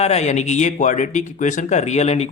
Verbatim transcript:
आ रहा है, यानी कि ये क्वाड्रेटिक इक्वेशन का रियल एंड